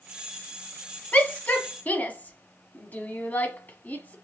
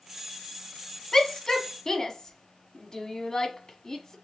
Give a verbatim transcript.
Mister Penis, do you like pizza?